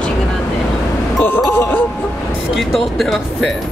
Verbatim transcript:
透き通ってますね。